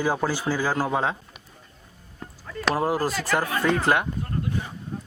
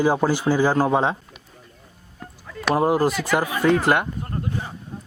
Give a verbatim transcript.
அப்பனிஷ் பண்ணியிருக்காரு நோபாலை. போன பால் ஒரு சிக்ஸார் ஃப்ரீட்டில்